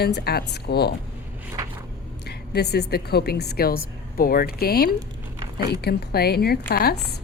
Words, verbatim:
at school. This is the Coping Skills board game that you can play in your class.